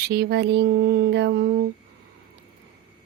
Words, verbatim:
శివలింగం